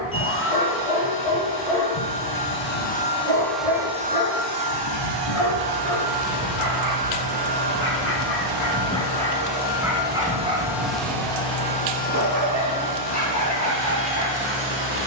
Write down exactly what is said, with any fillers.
(no speech)